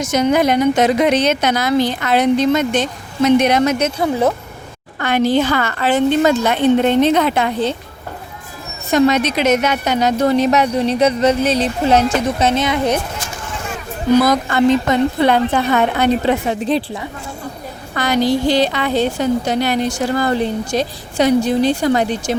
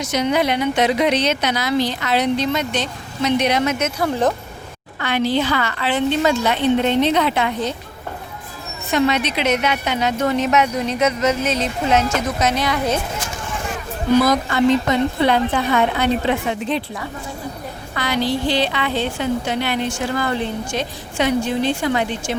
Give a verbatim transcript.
दर्शन झाल्यानंतर घरी येताना आम्ही आळंदीमध्ये मंदिरामध्ये थांबलो आणि हा आळंदीमधला इंद्रायणी घाट आहे. समाधीकडे जाताना दोन्ही बाजूनी गजबजलेली फुलांची दुकाने आहेत. मग आम्ही पण फुलांचा हार आणि प्रसाद घेतला. आणि हे आहे संत ज्ञानेश्वर माऊलींचे संजीवनी समाधीचे